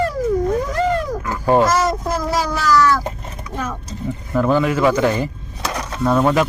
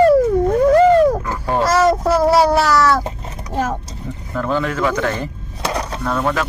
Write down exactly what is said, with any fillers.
हो नर्मदा नदीचं पात्र आहे. नर्मदा